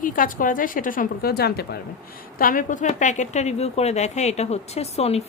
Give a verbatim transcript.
কী কাজ করা যায় সেটা সম্পর্কেও জানতে পারবেন। তো আমি প্রথমে প্যাকেটটা রিভিউ করে দেখাই। এটা হচ্ছে সোনি